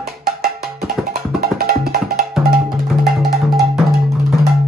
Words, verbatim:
(no speech)